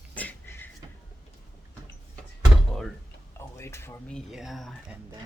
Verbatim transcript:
Hold, oh, wait for me, yeah, and then